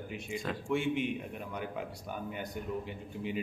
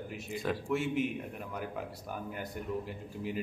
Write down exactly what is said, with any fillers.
appreciate कोई भी अगर हमारे पाकिस्तान में ऐसे लोग हैं जो कम्युनिटी